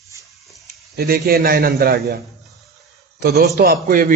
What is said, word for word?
ये देखिए नाइन अंदर आ गया। तो दोस्तों आपको ये